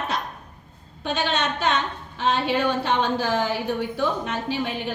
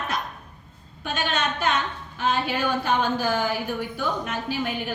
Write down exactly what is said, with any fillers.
ಪದಗಳ ಅರ್ಥ ಹೇಳುವಂತಹ ಒಂದು ಇದು ಇತ್ತು. ನಾಲ್ಕನೇ ಮೈಲಿಗಲ್ಲ